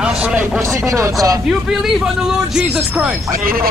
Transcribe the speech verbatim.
If you believe on the Lord Jesus Christ,